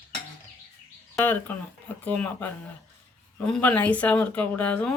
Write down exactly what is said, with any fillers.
இருக்கணும் பக்குவமாக பாருங்கள். ரொம்ப நைஸாகவும் இருக்கக்கூடாதும்